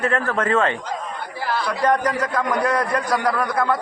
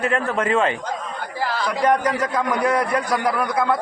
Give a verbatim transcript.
त्यांचं भरीव आहे. सध्या त्यांचं काम म्हणजे जलसंधारणाचं काम